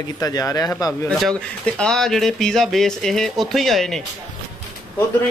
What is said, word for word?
ਕੀਤਾ ਜਾ ਰਿਹਾ ਹੈ ਭਾਵੇਂ ਤੇ ਆ ਜਿਹੜੇ ਪੀਜ਼ਾ ਬੇਸ ਇਹ ਉੱਥੋਂ ਹੀ ਆਏ ਨੇ ਉਧਰੋਂ